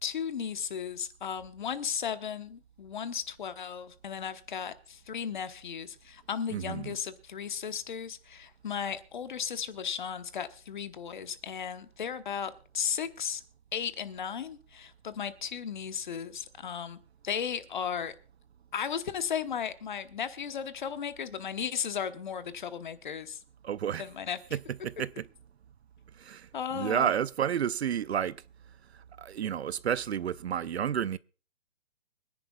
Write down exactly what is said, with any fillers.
two nieces. Um, one's seven, one's twelve, and then I've got three nephews. I'm the Hmm. youngest of three sisters. My older sister LaShawn's got three boys, and they're about six, eight, and nine. But my two nieces, um, they are, I was gonna say my my nephews are the troublemakers, but my nieces are more of the troublemakers Oh boy. than my nephews. Yeah, Oh, it's funny to see, like, you know, especially with my younger niece.